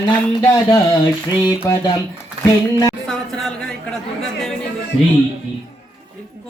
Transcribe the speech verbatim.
నందద శ్రీపదం భిన్న సంవత్సరాలుగా ఇక్కడ దుర్గాదేవిని శ్రీ